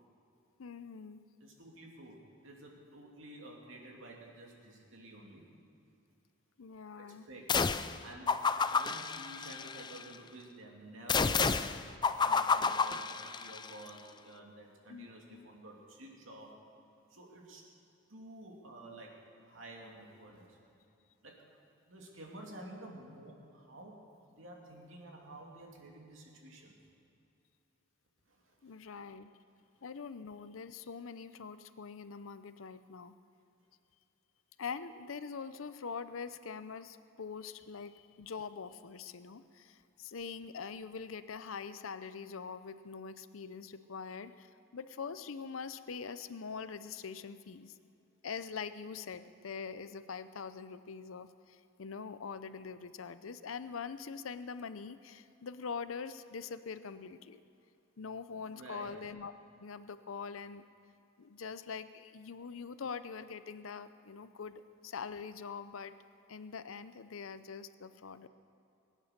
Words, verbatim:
Hmm. It's totally fraud. It's a totally uh, created by the just digitally only. It's Yeah. fake. And one T V channel has on YouTube, they have never connect to your to your calls. Uh, that's continuously phone got to switch off. So it's too uh, like high on the importance. Like the scammers having the mo- how they are thinking and how they are creating this situation. Right. I don't know. There's so many frauds going in the market right now. And there is also fraud where scammers post like job offers, you know, saying uh, you will get a high salary job with no experience required. But first, you must pay a small registration fees. As like you said, there is a five thousand rupees of, you know, all the delivery charges. And once you send the money, the frauders disappear completely. No phones call, they're Right. not picking up the call, and just like you you thought you were getting the you know good salary job, but in the end they are just the fraud.